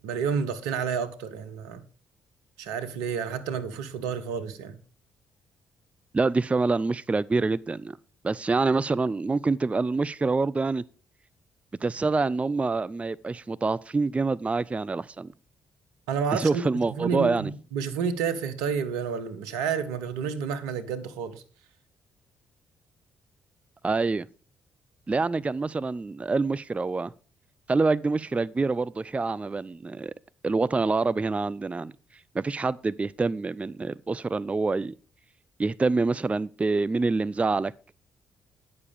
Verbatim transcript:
بلاقيهم ضاغطين عليا اكتر يعني ما مش عارف ليه يعني، حتى ما بيقفوش في ظهري خالص يعني. لا دي فعلا مشكلة كبيرة جدا يعني. بس يعني مثلا ممكن تبقى المشكلة برضه يعني بتستدعي ان هم ما يبقاش متعاطفين جامد معاك يعني لحسن انا ما اعرفش، هم يسوء في بيشوفوني الموضوع يعني. بيشوفوني تافه طيب يعني، ولا مش عارف، ما بياخدونيش بمحمل الجد خالص. ايوه. لا يعني كان مثلا إيه المشكلة هو، خلي بالك دي مشكلة كبيرة برضه شائعة ما بين آه، الوطن العربي هنا عندنا يعني. ما فيش حد بيهتم من الأسرة ان هو ي- يهتم مثلا بمين اللي مزعلك.